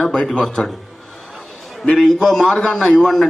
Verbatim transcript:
బయటకు వస్తాడు. మీరు ఇంకో మార్గాన్ని ఇవ్వండి.